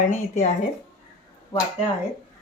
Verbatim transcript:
आणि इथे आहेत वाट्या आहेत.